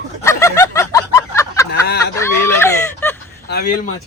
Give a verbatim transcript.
ના આ તો વેલ હતો, આ વેલ માં